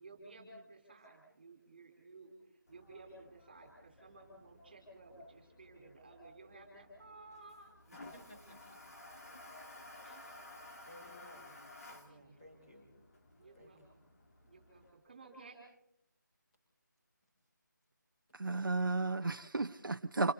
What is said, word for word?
You'll be able to decide. You, you, you, you'll be able to decide, because some of them won't check well with your spirit, and the other, you'll have that. Thank you. You're welcome. You're welcome. Come on, Kat. Uh, I thought